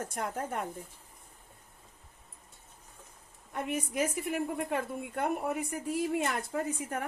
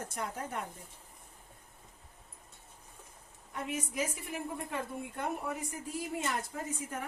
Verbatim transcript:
अच्छा आता है, डाल दें। अब इस गैस की फ्लेम को मैं कर दूंगी कम और इसे धीमी आंच पर इसी तरह